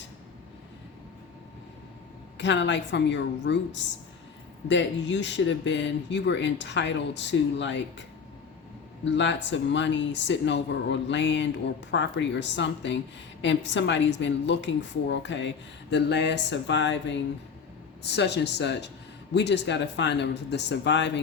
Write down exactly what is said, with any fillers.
kind of like from your roots, that you should have been, you were entitled to like lots of money sitting over, or land or property or something, and somebody's been looking for, okay, the last surviving such and such. We just got to find the, the surviving